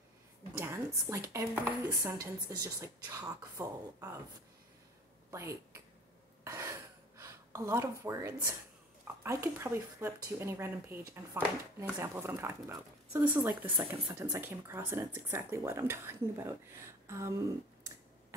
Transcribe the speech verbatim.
dense. Like every sentence is just like chock full of like a lot of words. I could probably flip to any random page and find an example of what I'm talking about. So this is like the second sentence I came across, and it's exactly what I'm talking about. Um,